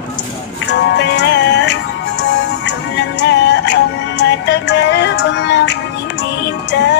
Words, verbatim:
Kaya ikaw na nga ang matagal ko nang hinihintay.